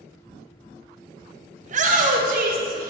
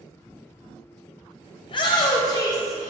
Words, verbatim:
Oh, jeez!